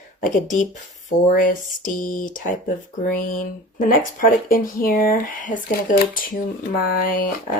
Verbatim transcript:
like a deep foresty type of green. The next product in here is going to go to my